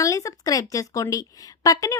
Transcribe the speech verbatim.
ఛానల్ని సబ్స్క్రైబ్ చేసుకోండి. పక్కనే